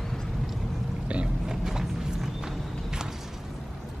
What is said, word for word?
Bam.